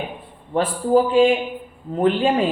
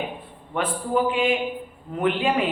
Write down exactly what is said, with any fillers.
वस्तुओं के मूल्य में